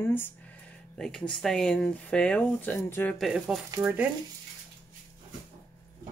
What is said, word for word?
They can stay in field and do a bit of off-gridding.